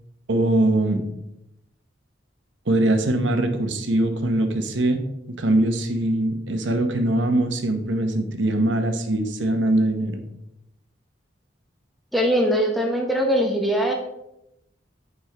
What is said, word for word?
o podría ser más recursivo con lo que sé. En cambio, si es algo que no amo, siempre me sentiría mal así esté ganando dinero. Qué lindo, yo también creo que elegiría